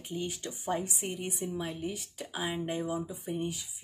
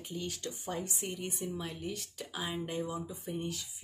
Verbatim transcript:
at least five series in my list and I want to finish